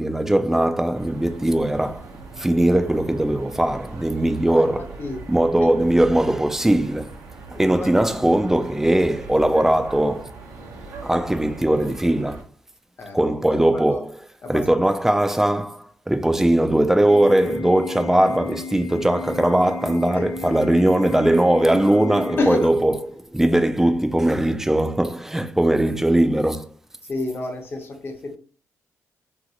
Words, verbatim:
La giornata, l'obiettivo era finire quello che dovevo fare nel miglior modo, nel miglior modo possibile, e non ti nascondo che ho lavorato anche venti ore di fila, con poi dopo ritorno a casa, riposino due tre ore, doccia, barba, vestito, giacca, cravatta, andare a fare la riunione dalle nove all'una e poi dopo liberi tutti, pomeriggio, pomeriggio libero. Sì, no, nel senso che